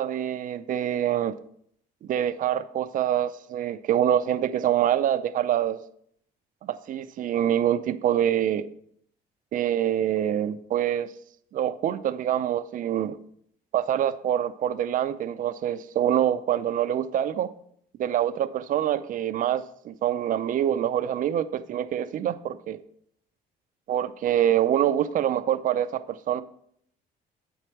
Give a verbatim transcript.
de, de, de dejar cosas eh, que uno siente que son malas, dejarlas así sin ningún tipo de, de pues, ocultas, digamos, sin pasarlas por, por delante. Entonces uno cuando no le gusta algo de la otra persona, que más si son amigos, mejores amigos, pues tiene que decirlas porque, porque uno busca lo mejor para esa persona.